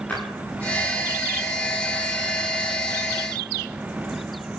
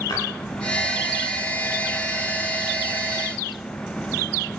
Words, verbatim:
(no speech)